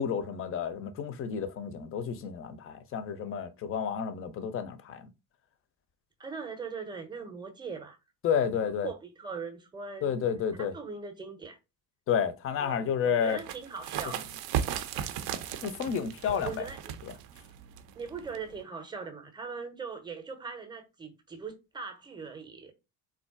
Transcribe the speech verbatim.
欧洲什么的，什么中世纪的风景都去新西兰拍，像是什么《指环王》什么的，不都在那儿拍吗？啊，对对对对，那个魔戒吧，对对对，霍比特人村，对对对对，著名的景点。对他那儿就是挺好笑的，风景漂亮呗。你不觉得挺好笑的吗？他们就也就拍了那几几部大剧而已。